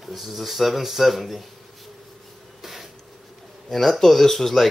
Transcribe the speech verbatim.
This is a seven seventy. And I thought this was like